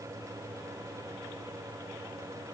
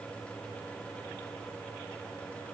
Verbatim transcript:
(no speech)